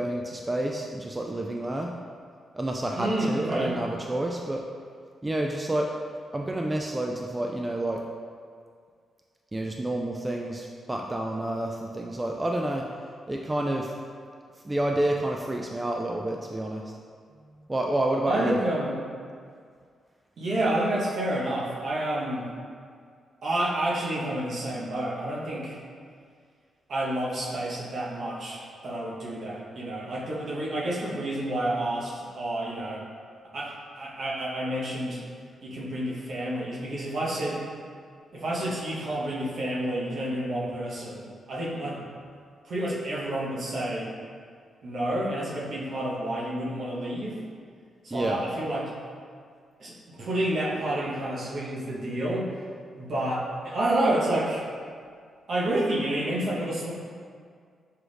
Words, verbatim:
going into space and just like living there, unless I had mm, to. Right. I didn't have a choice, but you know, just like I'm gonna miss loads of like you know like you know just normal things back down on Earth and things like I don't know. It kind of the idea kind of freaks me out a little bit, to be honest. Why? Why? What about I you? Think, um, yeah, I think that's fair enough. I um, I actually think I'm in the same boat. I don't think I love space that much that I would do that. You know, like the, the re- I guess the reason why I asked, oh, you know, I, I I mentioned you can bring your family is because if I said if I said to you, you can't bring your family, you can only bring one person. I think like pretty much everyone would say no, and that's like a big part of why you wouldn't want to leave. So yeah. I feel like putting that part in kind of sweetens the deal, but I don't know, it's like, I agree with you, it's like,